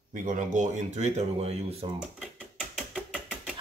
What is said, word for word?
we're gonna go into it and we're gonna use some